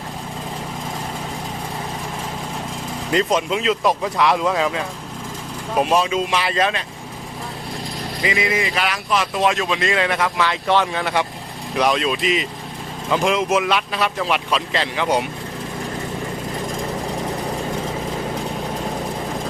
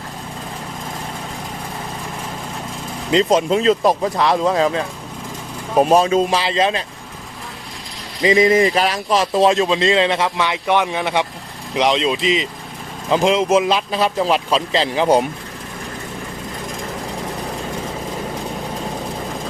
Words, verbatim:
นี่ฝนเพิ่งหยุดตกเมื่อเช้าหรือว่าไงครับเนี่ยผมมองดูมาอีกแล้วเนี่ยนี่นี่นี่กำลังก่อตัวอยู่บนนี้เลยนะครับไม้ก้อนกันนะครับเราอยู่ที่อำเภออุบลรัตน์นะครับจังหวัดขอนแก่นครับผม